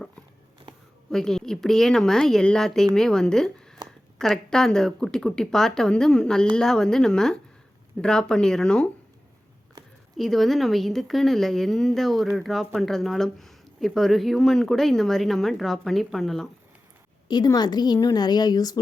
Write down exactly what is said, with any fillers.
Okay, இப்படியே நம்ம எல்லாத்தையுமே வந்து கரெக்டாக அந்த குட்டி குட்டி பார்ட்டை வந்து நல்லா வந்து நம்ம ட்ரா பண்ணிடணும். இது வந்து நம்ம இதுக்குன்னு இல்லை, எந்த ஒரு ட்ரா பண்ணுறதுனாலும் இப்போ ஒரு ஹியூமன் கூட இந்த மாதிரி நம்ம ட்ரா பண்ணி பண்ணலாம். இது மாதிரி இன்னும் நிறையா யூஸ்ஃபுல்